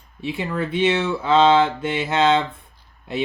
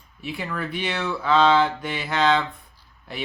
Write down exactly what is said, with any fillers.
you can review. Uh, they have